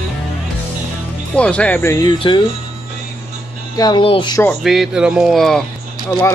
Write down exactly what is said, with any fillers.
What's happening, YouTube? Got a little short vid that I'm gonna uh, a lot